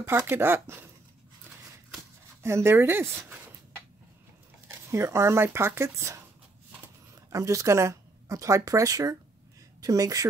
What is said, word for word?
pocket up. And there it is. Here are my pockets. I'm just going to apply pressure to make sure